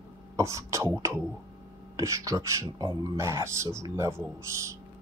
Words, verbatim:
of total destruction on massive levels.